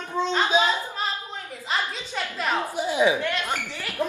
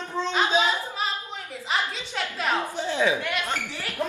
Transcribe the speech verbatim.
I go to my appointments. I get checked out. Nasty dick.